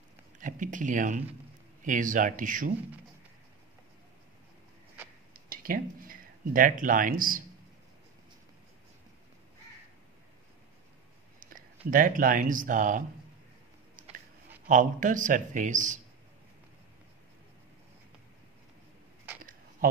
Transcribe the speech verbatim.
epithelium is a tissue, ठीक है, that lines that lines the outer surface